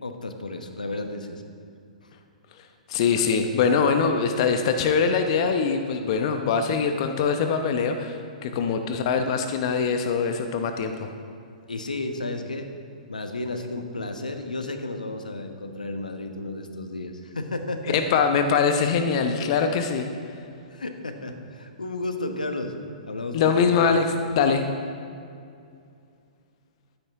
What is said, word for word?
optas por eso, la verdad es esa. Sí, sí. Bueno, bueno, está, está chévere la idea y pues bueno, voy a seguir con todo ese papeleo, que como tú sabes más que nadie, eso, eso toma tiempo. Y sí, ¿sabes qué? Más bien ha sido un placer. Yo sé que nos vamos a encontrar en Madrid uno de estos días. Epa, me parece genial, claro que sí. Un gusto, Carlos. Hablamos Lo pronto. mismo, Alex, dale.